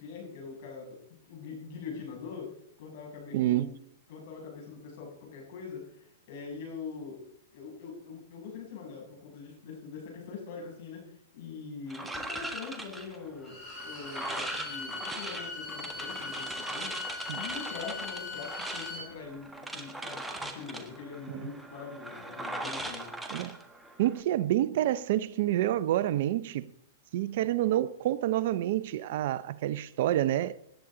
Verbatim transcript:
Pierre, que é o cara, o gui- guilhotinador, cortava a cabeça do, Sim. cortava a cabeça do pessoal por qualquer coisa. É, e eu, eu, eu, eu, eu gostei desse mangá por conta de- desse- dessa questão histórica, assim, né? E é interessante também o, o fato de, particularmente esse aspecto do Japão, de traço, mas o traço que me atraiu, assim, sabe? Incrível, porque ele é muito maravilhoso, é muito lindo. Um que é bem interessante, que me veio agora à mente, que, querendo ou não, conta novamente a, aquela história, né?